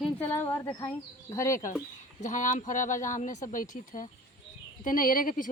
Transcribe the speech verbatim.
फिर चला और दिखाई घरे का जहाँ आम फरा बा जहाँ हमने सब बैठी थे इतने एरे के पीछे